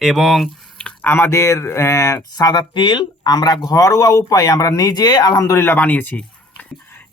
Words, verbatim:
এবং আমাদের সাদা তিল আমরা ঘরোয়া উপায়ে আমরা নিজে আলহামদুলিল্লাহ বানিয়েছি।